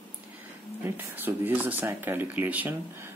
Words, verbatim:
right? So this is the calculation